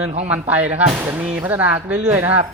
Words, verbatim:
เงินของมันไปนะครับจะมีพัฒนาเรื่อยๆนะครับ